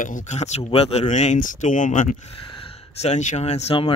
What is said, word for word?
all kinds of weather, rain, storm and sunshine, summer.